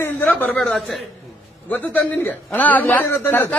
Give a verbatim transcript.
ಇಲ್ದಿರ ಬರಬೇಡ ಆಚೆ ಗೊತ್ತಾನೆ ನಿನ್ಗೆ.